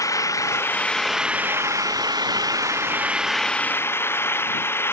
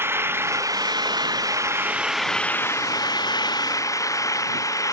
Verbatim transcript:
(no speech)